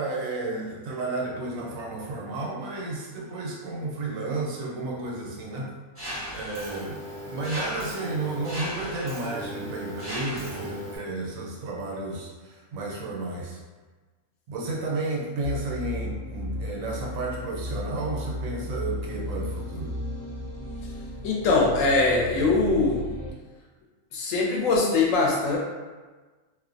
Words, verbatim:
É, trabalhar depois na forma formal, mas depois como freelance, alguma coisa assim, né? É, mas nada assim, não, não pretendo mais ir para empresa, esses trabalhos mais formais. Você também pensa em, em, nessa parte profissional ou você pensa o que para o futuro? Então, é, eu sempre gostei bastante.